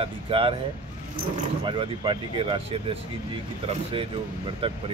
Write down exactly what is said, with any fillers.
अधिकार है। समाजवादी पार्टी के राष्ट्रीय अध्यक्ष जी की तरफ से जो मृतक